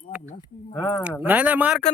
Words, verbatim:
नाही नाही मार्क